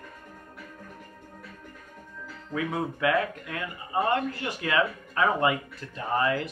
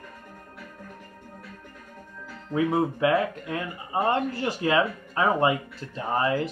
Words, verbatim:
We move back, and I'm just, yeah, I don't like to die,